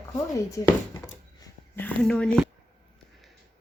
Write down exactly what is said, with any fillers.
দেখো এই যে ননি